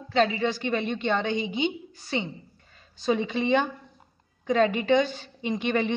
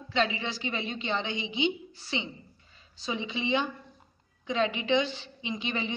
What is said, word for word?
Creditors की value क्या रहेगी, सेम। सो लिख लिया क्रेडिटर्स, इनकी वैल्यू